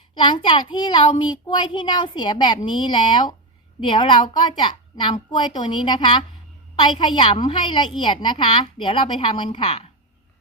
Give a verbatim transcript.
หลังจากที่เรามีกล้วยที่เน่าเสียแบบนี้แล้วเดี๋ยวเราก็จะนำกล้วยตัวนี้นะคะไปขยำให้ละเอียดนะคะเดี๋ยวเราไปทำกันค่ะ